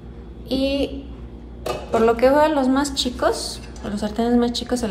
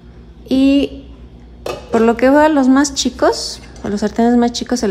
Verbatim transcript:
Y por lo que veo a los más chicos, a los sartenes más chicos se